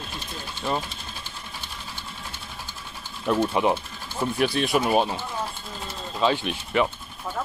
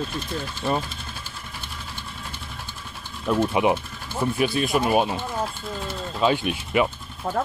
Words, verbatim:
Ja. Na gut, hat er. fünfundvierzig ist schon in Ordnung. Reichlich, ja.